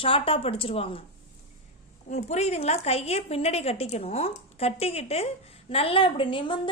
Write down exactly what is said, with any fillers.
ஷார்ட்டாக படிச்சிருவாங்க. உங்களுக்கு புரியுதுங்களா? கையே பின்னாடி கட்டிக்கணும். கட்டிக்கிட்டு நல்லா இப்படி நிமிர்ந்து